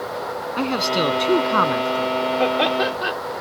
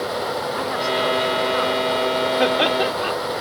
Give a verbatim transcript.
I have still two comments.